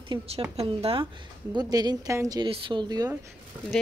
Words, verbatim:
Çapında bu derin tenceresi oluyor ve